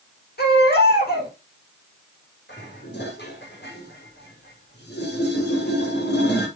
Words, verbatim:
(no speech)